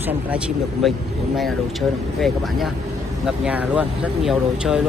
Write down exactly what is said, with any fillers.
xem livestream được của mình. Hôm nay là đồ chơi về các bạn nhá, ngập nhà luôn, rất nhiều đồ chơi luôn.